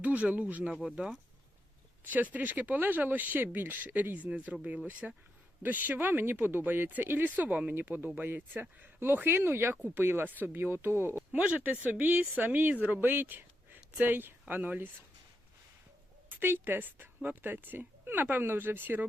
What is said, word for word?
Дуже лужна вода. Зараз трішки полежало, ще більш різне зробилося. Дощова мені подобається і лісова мені подобається. Лохину я купила собі. Ото можете собі самі зробити цей аналіз. Стій тест в аптеці. Напевно, вже всі роблять.